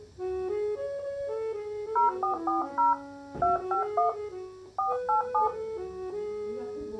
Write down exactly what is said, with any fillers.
(no speech)